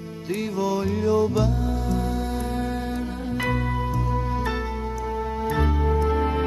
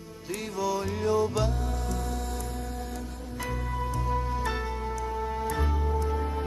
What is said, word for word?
Ti voglio bene.